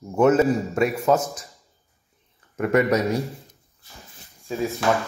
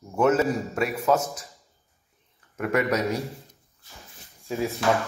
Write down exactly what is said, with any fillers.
golden breakfast prepared by me. See this mud